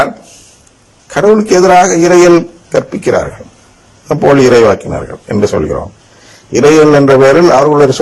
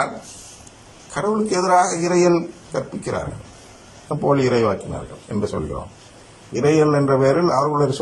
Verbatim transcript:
கடவுளுக்கு எதிராக இறையல் கற்பிக்கிறார்கள். போல் இறைவாக்கினார்கள் என்று சொல்கிறோம். இறையல் என்ற பெயரில் அவர்களுடைய